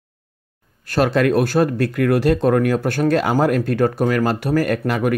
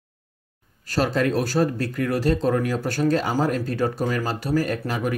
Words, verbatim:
সরকারি ঔষধ বিক্রি রোধে করণীয় প্রসঙ্গে আমার এমপি ডট কম এর মাধ্যমে এক নাগরিক